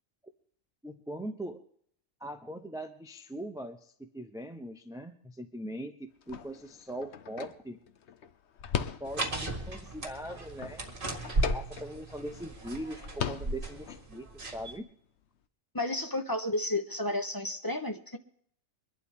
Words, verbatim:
o quanto a quantidade de chuvas que tivemos, né, recentemente, e com esse sol forte, pode ter influenciado, né, essa transmissão desse vírus por conta desse mosquito, sabe? Mas isso por causa desse, dessa variação extrema de clima?